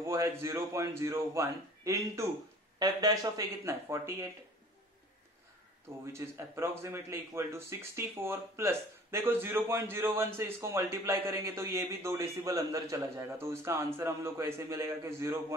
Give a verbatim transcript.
वो है zero point zero one into F dash of ए कितना है फोर्टी एट, तो which is approximately equal to sixty four plus, देखो जीरो पॉइंट जीरो वन से इसको मल्टीप्लाई करेंगे तो ये भी दो डेसिबल अंदर चला जाएगा, तो इसका आंसर हम लोग को ऐसे मिलेगा कि जीरो